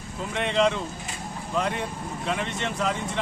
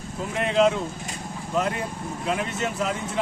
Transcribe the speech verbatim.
కొమరయ్య గారు భారీ ఘన విజయం సాధించిన